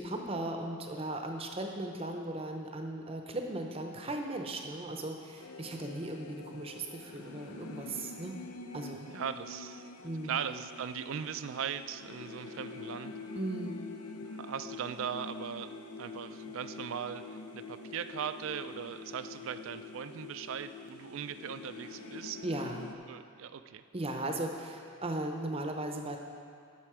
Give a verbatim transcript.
Pampa und oder an Stränden entlang oder an an, äh, Klippen entlang, kein Mensch, ne? Also, ich hatte nie irgendwie 'n komisches Gefühl oder irgendwas, ne? Also Ja, das klar, das ist mhm. dann die Unwissenheit in so 'nem fremden Land. Mhm. Ha hast du dann da aber einfach ganz normal 'ne Papierkarte oder sagst du vielleicht deinen Freunden Bescheid, wo du ungefähr unterwegs bist? Ja. Äh, ja, okay. Ja, also, äh, normalerweise war